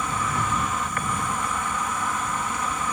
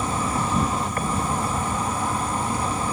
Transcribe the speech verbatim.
(no speech)